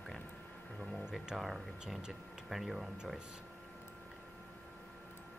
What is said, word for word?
You can remove it or change it, depend your own choice.